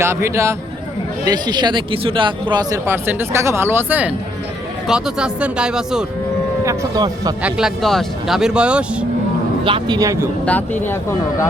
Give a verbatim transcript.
গাভীটা দেশির সাথে কিছুটা ক্রসের পার্সেন্টেজ। কাকা ভালো আছেন? কত চাচ্ছেন গাই বাছুর? একশো দশ। এক লাখ দশ। গাভীর বয়স? দাঁতিনি এখনো। দাঁতিনি এখনো।